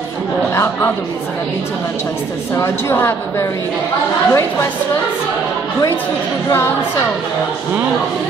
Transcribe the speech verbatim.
or Arderies that I've been to Manchester. So I do have a very great restaurants, great food ground. So. Mm.